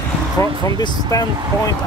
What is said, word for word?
From, from this standpoint,